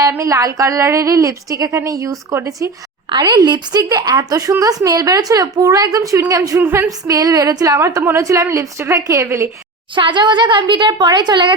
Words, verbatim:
আমি লাল কালারেরই লিপস্টিক এখানে ইউজ করেছি। আর এই লিপস্টিক দিয়ে এত সুন্দর স্মেল বেরোচ্ছিল, পুরো একদম চুইংগাম চুইংগাম স্মেল বেরোচ্ছিল। আমার তো মনে হচ্ছিল আমি লিপস্টিকটা খেয়ে ফেলি। সাজা গোজা কমপ্লিটের পরে চলে গেছে